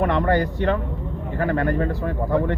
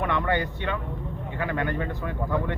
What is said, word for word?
এখন আমরা এসেছিলাম এখানে ম্যানেজমেন্টের সঙ্গে কথা বলে